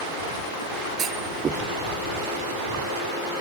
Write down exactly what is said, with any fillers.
(no speech)